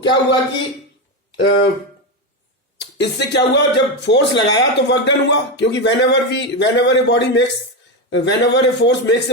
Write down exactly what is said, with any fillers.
क्या हुआ कि इससे क्या हुआ, जब फोर्स लगाया तो वर्क डन हुआ, क्योंकि whenever we whenever a body makes whenever a force makes